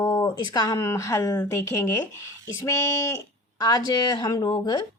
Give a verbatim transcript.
तो इसका हम हल देखेंगे। इसमें आज हम लोग